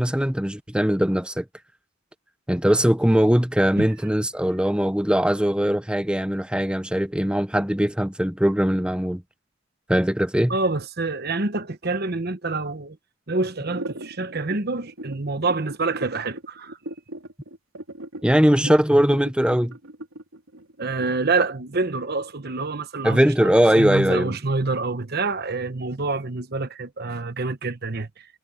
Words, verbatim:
مثلا انت مش بتعمل ده بنفسك، انت بس بتكون موجود كمينتنس، او لو موجود لو عايزوا يغيروا حاجة يعملوا حاجة مش عارف ايه، معاهم حد بيفهم في البروجرام اللي معمول. فاهم الفكرة في ايه؟ اه بس يعني انت بتتكلم ان انت لو لو اشتغلت في شركه فيندور الموضوع بالنسبه لك هيبقى حلو. يعني مش شرط برضه منتور قوي. آه لا لا فيندور، اقصد اللي هو مثلا لو افنتور، هتشتغل في اه ايوه ايوه سيمنز او ايوه. شنايدر او بتاع، آه، الموضوع بالنسبه لك هيبقى جامد جدا يعني.